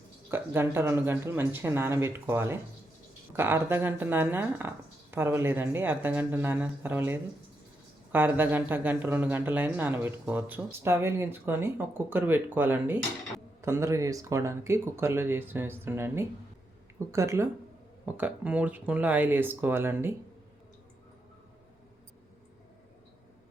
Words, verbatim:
ఒక గంట రెండు గంటలు మంచిగా నానబెట్టుకోవాలి. ఒక అర్ధ గంట నాన్న పర్వాలేదండి, అర్ధ గంట నాన్న పర్వాలేదు, ఒక అర్ధ గంట గంట రెండు గంటలైనా నానబెట్టుకోవచ్చు. స్టవ్ వెలిగించుకొని ఒక కుక్కర్ పెట్టుకోవాలండి. తొందరగా చేసుకోవడానికి కుక్కర్లో చేసి వేస్తుండండి. కుక్కర్లో ఒక మూడు స్పూన్ల ఆయిల్ వేసుకోవాలండి.